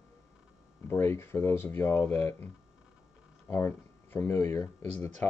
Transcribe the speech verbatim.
break, for those of y'all that aren't familiar, is the top